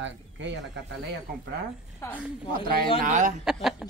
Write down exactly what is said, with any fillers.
aquella, la Cataleya, a comprar, no trae nada.